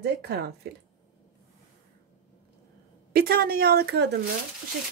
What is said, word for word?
Karanfil. Bir tane yağlı kağıdımı bu şekilde